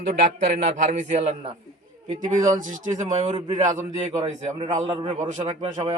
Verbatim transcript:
কিন্তু ডাক্তারের না, ফার্মেসি আলার না। পৃথিবী যখন সৃষ্টি হয়েছে ময়মুরব্বির আজম দিয়ে করাইছে। আপনারা আল্লাহর উপরে ভরসা রাখবেন সবাই।